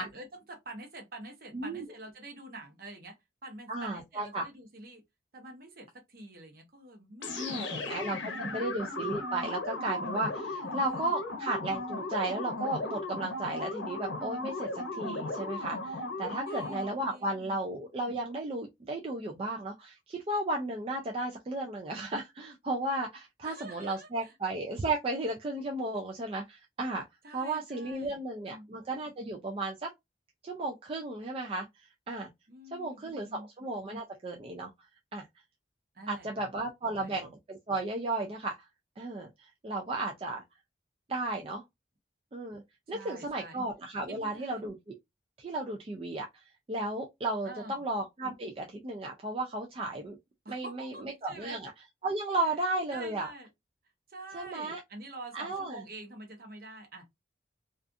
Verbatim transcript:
เอ๊ย ต้องจับปั่นให้เสร็จ ปั่นให้เสร็จ ปั่นให้เสร็จ เราจะได้ดูหนัง อะไรอย่างเงี้ย ปั่น ม อา ปั่นให้เสใรช็่คเราจะ่ได้ะ ดูซีรีส์ แต่มันไม่เสร็จสักที อะไรอย่างเงี้ย ก็เลยไม่เสร็จสักที สุดท้ายเราก็จะไม่ได้ดูซีรีส์ไป แล้วก็กลายเป็นว่า เราก็ขาดแรงจูงใจ แล้วเราก็หมดกำลังใจแล้วทีนี้แบบ โอ๊ย ไม่เสร็จสักที ใช่ไหมคะ แต่ถ้าเกิดในระหว่างวันเรา เรายังได้รู ได้ดูอยู่บ้างเนาะ คิดว่าวันหนึ่งน่าจะได้สักเรื่องหนึ่ง อะค่ะ เพราะว่าถ้าสมมุติเราแทรกไป แทรกไปทีละครึ่งชั่วโมง ใช่ไหม อา ใเพราะว่าซชี่ รีส์เรื่องหนึ่งเๆ นอี่ืย มันก็ม น่าจะอยู่ประมาณสักชั่วโมงครึ่ง ใช่ไหมคะ อา อืชั่วโมงครึ่งหรือ สอง ม ชั่วโมง ไม่น่าจะเกินนี้เนาะ อา นั่นอแาหลจจะแบบว่าพอเรใชาแบ่่ งเป็นซอยย่อย ๆ เนี่ยค่ะ เออ เราก็อาจจะได้เนาะ เออ ในึกถึงสมัยช่ ก่อนอะค่ะ ๆ เวลาที่เราดูที ที่เราดูทีวีอะ แล้วเราจะต้องเออ รอข้ามไปอีกอาทิตย์หนึ่งอะ เพราะว่าเขาฉาย ไม่ ไม่ ไม่ตใ่ชอ่เนไหม? ื่องอะ เรายังรอได้ใเลช่ ยอะ ๆ ใช่ ใช่ไหม? อันนี้รอ สออา ง ชั่วโมงเอง ทำไมจะทำไม่ได้ อะ